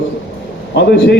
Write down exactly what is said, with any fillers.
আমাদের সেই